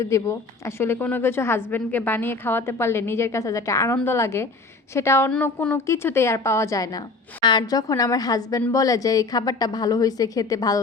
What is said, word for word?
দেব। আসলে কোনো কিছু হাজব্যান্ডকে বানিয়ে খাওয়াতে পারলে নিজের কাছে যেটা আনন্দ লাগে সেটা অন্য কোনো কিছুতেই আর পাওয়া যায় না। আর যখন আমার হাজব্যান্ড বলে যে এই খাবারটা ভালো হয়েছে, খেতে ভালো